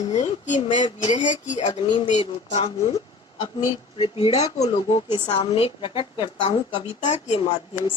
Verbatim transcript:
कि मैं विरह की अग्नि में रोता हूँ, अपनी पीड़ा को लोगों के सामने प्रकट करता हूँ कविता के माध्यम से।